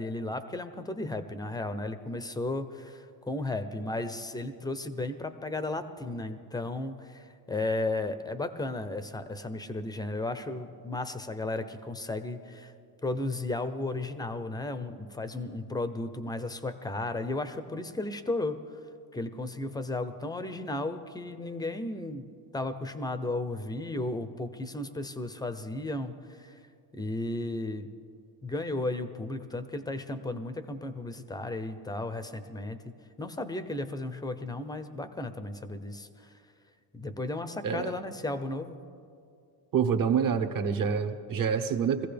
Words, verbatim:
ele lá, porque ele é um cantor de rap, na real, né? Ele começou com o rap, mas ele trouxe bem pra pegada latina, então é, é bacana essa, essa mistura de gênero. Eu acho massa essa galera que consegue produzir algo original, né? Um, faz um, um produto mais à sua cara, e eu acho que é por isso que ele estourou, porque ele conseguiu fazer algo tão original que ninguém estava acostumado a ouvir, ou, ou pouquíssimas pessoas faziam, e ganhou aí o público, tanto que ele está estampando muita campanha publicitária e tal, recentemente. Não sabia que ele ia fazer um show aqui não, mas bacana também saber disso. Depois deu uma sacada É, lá nesse álbum novo. pô, vou dar uma olhada, cara. Já, já é a segunda